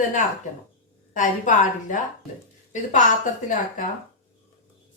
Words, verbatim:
തന്നെ അരയ്ക്കണം, തരി പാടില്ല. ഇത് പാത്രത്തിലാക്കാം.